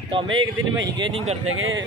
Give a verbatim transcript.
तो हमें एक दिन में ही गेनिंग कर देंगे।